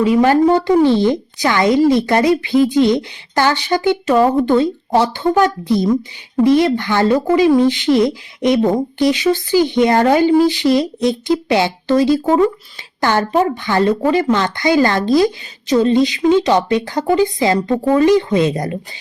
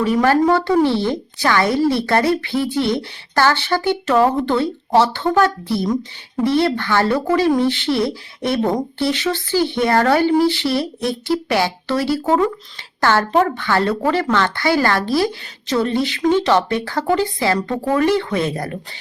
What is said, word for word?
পরিমাণ মতো নিয়ে চায়ের লিকারে ভিজিয়ে তার সাথে টক দই অথবা ডিম দিয়ে ভালো করে মিশিয়ে এবং কেশশ্রী হেয়ার অয়েল মিশিয়ে একটি প্যাক তৈরি করুন। তারপর ভালো করে মাথায় লাগিয়ে চল্লিশ মিনিট অপেক্ষা করে শ্যাম্পু করলেই হয়ে গেল।